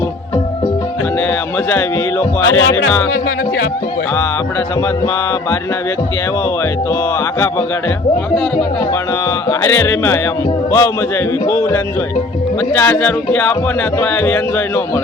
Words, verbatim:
અને મજા આવી. એ લોકો હા આપણા સમાજમાં બહારના વ્યક્તિ આવ્યા હોય તો આઘા પગાડે, પણ હારે રમ્યા એમ બહુ મજા આવી, બહુ એન્જોય. પચાસ હજાર રૂપિયા આપો ને તો આવી એન્જોય ન મળે.